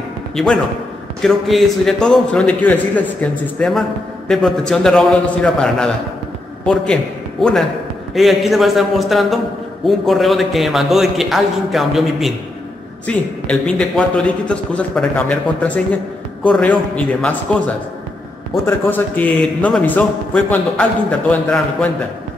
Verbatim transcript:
Y bueno, creo que eso sería todo. Solamente quiero decirles que el sistema de protección de Roblox no sirve para nada. ¿Por qué? Una, eh, aquí les voy a estar mostrando un correo de que me mandó de que alguien cambió mi pin. Sí, el pin de cuatro dígitos que usas para cambiar contraseña, correo y demás cosas. Otra cosa que no me avisó fue cuando alguien trató de entrar a mi cuenta.